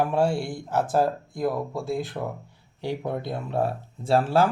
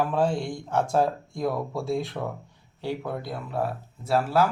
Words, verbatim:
আমরা এই আচার্য উপদেশ এই পড়াটি আমরা জানলাম।